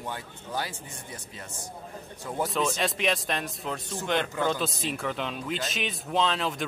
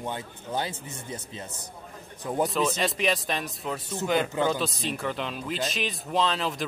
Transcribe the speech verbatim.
white lines. This is the S P S. So what so S P S stands for Super, Super Proton, Proton Synchrotron, which okay. is one of the